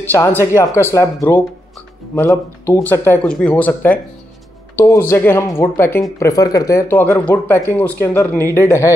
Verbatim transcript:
Chance है कि आपका स्लैब ब्रोक मतलब टूट सकता है, कुछ भी हो सकता है, तो उस जगह हम वुड पैकिंग प्रेफर करते हैं। तो अगर वुड पैकिंग उसके अंदर नीडेड है